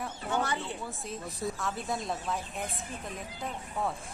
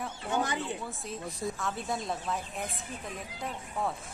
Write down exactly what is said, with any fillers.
और लोगों से आवेदन लगवाए। एसपी, कलेक्टर और